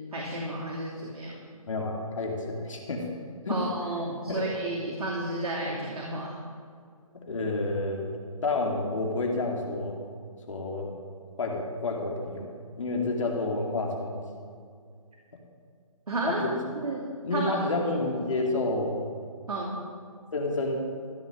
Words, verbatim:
海鲜吗？还是怎么样？没有啊，它也是海鲜。哦，所以他只是在题干话。呃，当然我我不会这样说说外国外国朋友，因为这叫做文化冲击。啊，因为他比较不能接受，嗯，深深